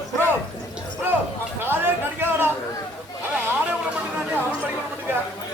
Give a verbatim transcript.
Bro bro காலே கடிக்காதடா. ஆளே விட மாட்டேங்கிறானே, அவன் படிக்க விட மாட்டேங்க.